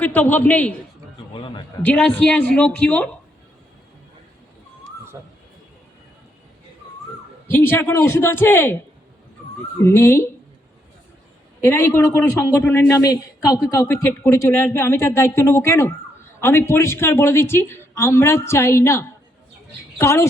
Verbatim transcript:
প্রভাব নেই জেরাসিয়াস no cure হিংসার কোনো ওষুধ আছে নেই এরাই কোনো কোনো সংগঠনের নামে কাউকে কাউকে থেট করে চলে আসবে আমি তার দায়িত্ব নেব কেন আমি পরিষ্কার বলে দিচ্ছি আমরা চাই না কারো